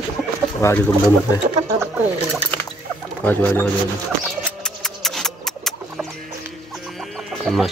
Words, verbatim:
आजू तुम दोनों पे आजू आजू आजू आजू